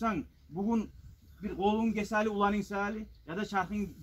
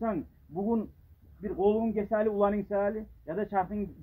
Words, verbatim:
Sen bugün bir kolun kesali ulanın sali ya da şarkın